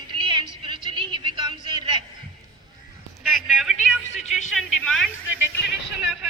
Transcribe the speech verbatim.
Mentally and spiritually he becomes a wreck. The gravity of situation demands the declaration of